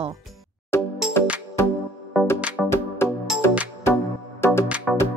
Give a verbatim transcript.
Oh.